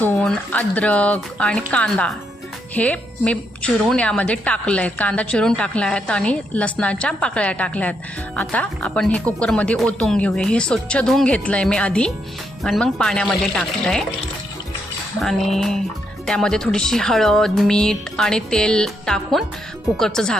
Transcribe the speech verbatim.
लसूण, अद्रक आणि कांदा हे मी चिरून यामध्ये टाकलं आहे. कांदा चिरून टाकला आहेत आणि लसणाच्या पाकळ्या टाकल्या आहेत. आता आपण हे कुकरमध्ये ओतून घेऊया. हे स्वच्छ धुवून घेतलं आहे मी आधी आणि मग पाण्यामध्ये टाकलं आहे आणि त्यामध्ये थोडीशी हळद, मीठ आणि तेल टाकून कुकरचं झाकण